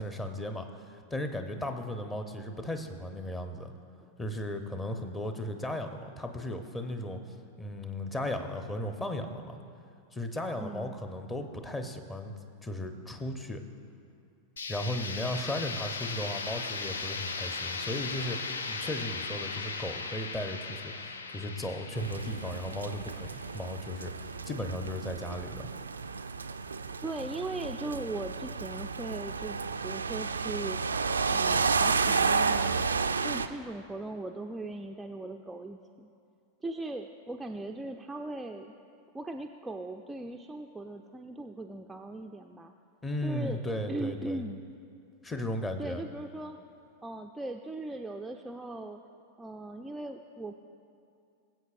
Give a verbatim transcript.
上街嘛，但是感觉大部分的猫其实不太喜欢那个样子，就是可能很多就是家养的猫，它不是有分那种嗯家养的和那种放养的嘛，就是家养的猫可能都不太喜欢就是出去，然后你那样拴着它出去的话，猫其实也不是很开心，所以就是确实你说的，就是狗可以带着出去，就是走去很多地方，然后猫就不可以，猫就是基本上就是在家里的。对，因为就我之前会就比如说去呃爬山啊，就这种活动我都会愿意带着我的狗一起。就是我感觉就是它会，我感觉狗对于生活的参与度会更高一点吧。嗯，就是、对对对，嗯、是这种感觉。对，就比如说，嗯、呃，对，就是有的时候，嗯、呃，因为我